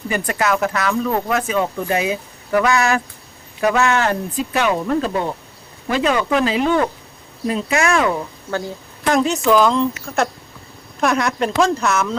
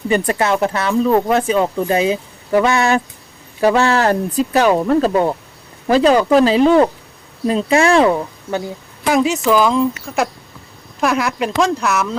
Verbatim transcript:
เดือนสกาวก็ถามลูกว่าสิออกตัวใดก็ว่าก็ว่าอันสิบเก้ามันก็บอกว่าจะออกตัวไหนลูกหนึ่งเก้าบัดนี้ครั้งที่สองก็กับพระหัตถ์เป็นคนถาม